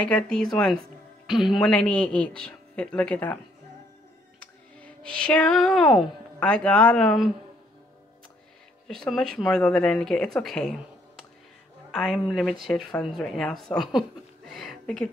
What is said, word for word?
I got these ones, one ninety-eight each. Look at that. Show! I got them. There's so much more though that I didn't get. It's okay. I'm limited funds right now, so look at